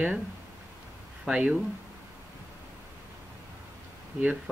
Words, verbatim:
here five, here